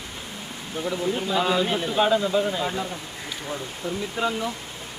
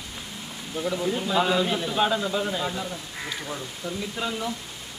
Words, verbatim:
काढा ना, बघा ना. तर मित्रांनो